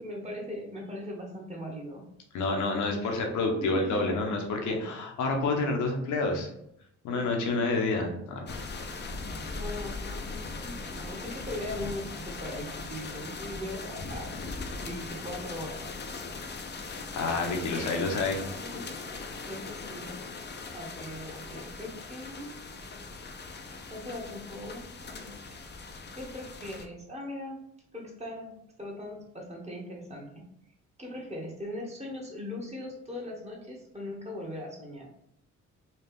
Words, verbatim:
Me parece, me parece bastante válido. No, no, no es por ser productivo el doble, no, no es porque ahora puedo tener dos empleos, uno de noche y uno de día. No, no. No, no, siento que hay algunos supervisores a veinticuatro horas. Ah, Vicky lo sabe, lo sabe. Siento que hace, ¿qué, qué, hace poco, ¿qué prefieres? Ah, mira, creo que está, está bastante bastante interesante. ¿Qué prefieres? ¿Tener sueños lúcidos todas las noches o nunca volver a soñar?